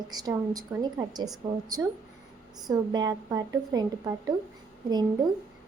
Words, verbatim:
Extra ఉంచుకొని cut చేసుకోవచ్చు. So back part front part రెండు